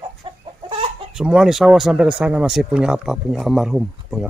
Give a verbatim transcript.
Semua ini sawah sampai ke sana masih punya apa, punya almarhum, punya